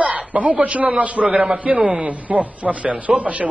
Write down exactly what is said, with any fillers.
Mas vamos continuar no nosso programa aqui, num... Bom, uma pena. Opa, chegou.